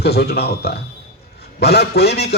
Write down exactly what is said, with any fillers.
सोचना होता है। भला कोई भी